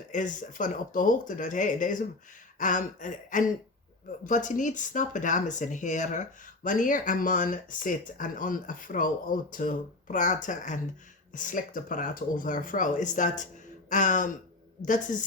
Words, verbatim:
is van op de hoogte dat hij deze... Um, en wat je niet snapt, dames en heren, wanneer een man zit en een vrouw uit te praten en slecht te praten over haar vrouw, is dat... Um, dat is